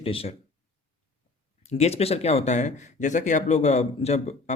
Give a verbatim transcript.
Pressure. Gauge pressure क्या होता है, जैसा कि आप लोग जब आप